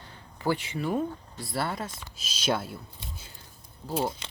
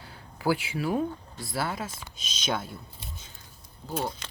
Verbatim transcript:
Почну зараз з чаю. Бо